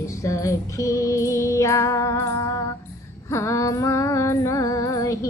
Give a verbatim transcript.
सखिया हम नहीं